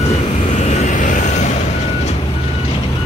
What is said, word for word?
(no speech)